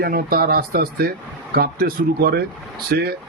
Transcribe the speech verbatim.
যেন তার আস্তে আস্তে কাঁপতে শুরু করে, সে